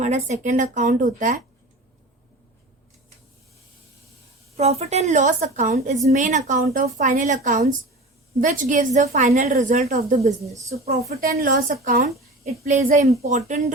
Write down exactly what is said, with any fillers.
हमारा second account होता है। Profit and loss account is main account of final accounts which gives the final result of the business. So profit and loss account, it plays an important